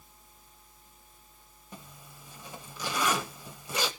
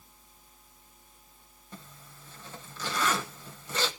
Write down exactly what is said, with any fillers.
(no speech)